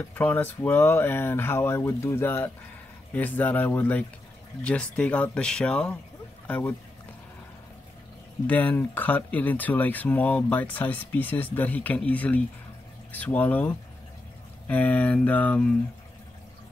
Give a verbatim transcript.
prawn as well, and how I would do that is that I would like just take out the shell. I would then cut it into like small bite-sized pieces that he can easily swallow, and um,